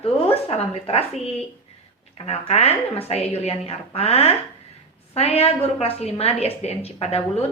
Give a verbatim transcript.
Tuh, salam literasi. Kenalkan, nama saya Yuliani Arpa. Saya guru kelas lima di S D N Cipadawulu